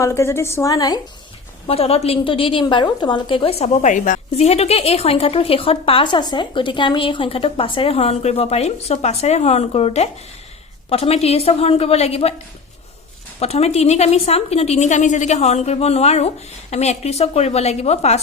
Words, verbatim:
তোমালোকে যদি চোৱা নাই মই তলত লিংকটো দি দিম বাৰু তোমালোকে গৈ চাব পাৰিবা যেহেতুকে এই সংখ্যাটোৰ শেষত পাঁচ আছে গতিকে আমি এই সংখ্যাটোক পাঁচেৰে হৰণ কৰিব পাৰিম সো পাঁচেৰে হৰণ কৰোতে প্ৰথমে ত্ৰিশক হৰণ কৰিব লাগিব প্ৰথমে তিনিক আমি চাম কিন্তু তিনিক আমি যেদিকে হৰণ কৰিব নোৱাৰো আমি একত্ৰিশক কৰিব লাগিব পাঁচ